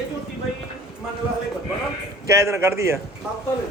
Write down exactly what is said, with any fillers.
ਝੋਟੀ ਬਾਈ ਮੰਨ ਲਾ ਹਲੇ ਗੱਬਣਾ ਕਿੰਨੇ ਦਿਨ ਕੱਢਦੀ ਆ? ਹਫ਼ਤਾ ਲੈ